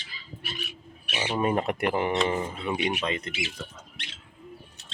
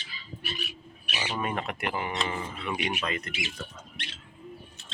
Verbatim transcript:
Parang may nakatirang hindi invited dito.